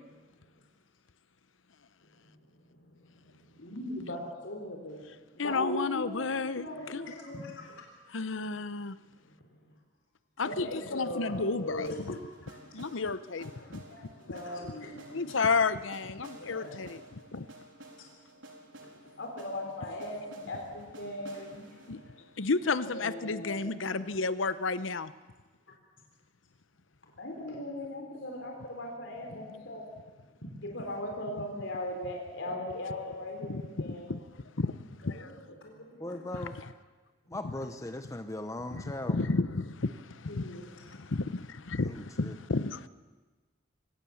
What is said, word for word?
And I wanna work. Uh, I think this is what I'm finna do, bro. I'm irritated. I'm tired, gang. I'm irritated. I feel like my ass after this game. You tell me something after this game. I gotta be at work right now. I ain't gonna feel like I feel like my ass and stuff. You put my work clothes on there already. Already out right here. Boy, bro. My brother said that's gonna be a long travel.